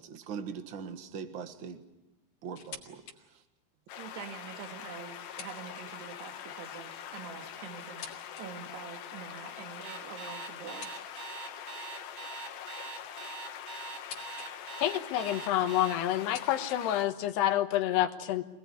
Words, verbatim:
It's going to be determined state by state, board by board. Diane, it doesn't really have anything to do with us because of M L S PIN is owned by Matt and around the board. Hey, it's Megan from Long Island. My question was, does that open it up to